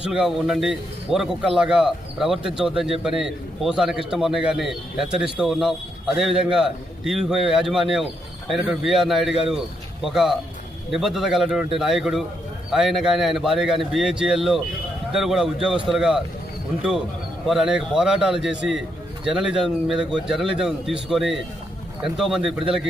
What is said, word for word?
ఉండండి, ఊరకుక్కల్లాగా ప్రవర్తించవద్దని చెప్పని పోసాని కృష్ణమూర్తి గారిని హెచ్చరిస్తూ ఉన్నాం. అదేవిధంగా టీవీ ఫైవ్ యాజమాన్యం అయినటువంటి బిఆర్ నాయుడు గారు ఒక నిబద్ధత గలటువంటి నాయకుడు. ఆయన కానీ ఆయన భార్య కానీ బిహెచ్ఈఎల్లో ఇద్దరు కూడా ఉద్యోగస్తులుగా ఉంటూ వారు అనేక పోరాటాలు చేసి జర్నలిజం మీద జర్నలిజం తీసుకొని ఎంతోమంది ప్రజలకి